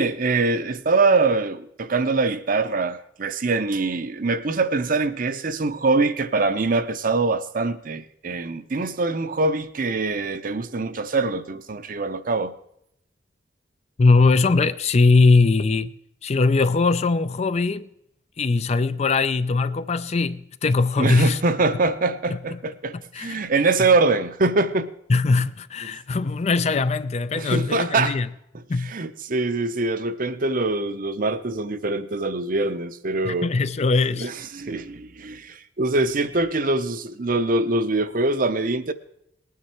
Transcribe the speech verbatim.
Eh, estaba tocando la guitarra recién y me puse a pensar en que ese es un hobby que para mí me ha pesado bastante. En- ¿tienes tú algún hobby que te guste mucho hacerlo, te gusta mucho llevarlo a cabo? Pues hombre, si, si los videojuegos son un hobby y salir por ahí y tomar copas, sí, tengo hobbies. En ese orden. No necesariamente, depende, depende del día. Sí, sí, sí, de repente los, los martes son diferentes a los viernes, pero Eso es. sí. O sea, siento que los, los, los- los videojuegos, la media